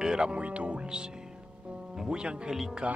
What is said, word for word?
Era muy dulce, muy angelical.